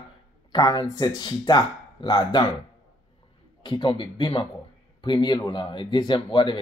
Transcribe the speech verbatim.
quarante-sept chita là-dedans. Qui tombe bim encore. Premier lot là, et deuxième, whatever.